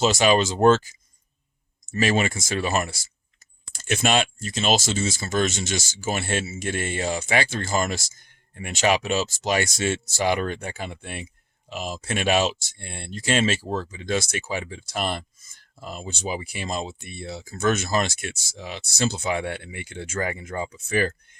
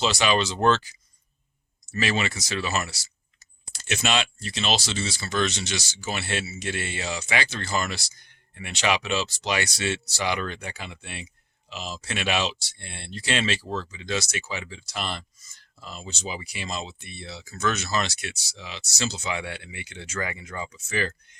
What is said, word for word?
plus hours of work, you may want to consider the harness. If not, you can also do this conversion, just go ahead and get a uh, factory harness and then chop it up, splice it, solder it, that kind of thing, uh, pin it out, and you can make it work, but it does take quite a bit of time, uh, which is why we came out with the uh, conversion harness kits uh, to simplify that and make it a drag and drop affair.